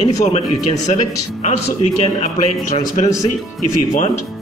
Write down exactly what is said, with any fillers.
any format you can select. Also you can apply transparency if you want.